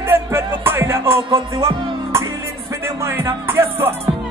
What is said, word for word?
Then pet go find that all comes to up. Feelings for the minor. Guess what?